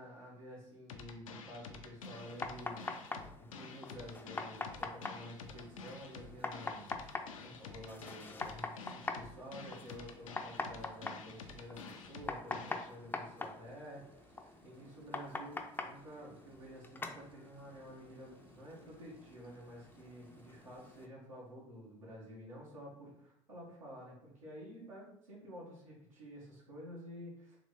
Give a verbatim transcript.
a ver assim, de fato, o pessoal aí utiliza a competição e eu vi na pessoal, eu tenho a primeira pessoa, a pessoa é, e isso o Brasil nunca, que eu vejo assim, nunca teve uma, uma medida, não é protetiva, né, mas que, que de fato seja a favor do, do Brasil e não só por falar por falar, né, porque aí vai, sempre volta a se repetir essas coisas e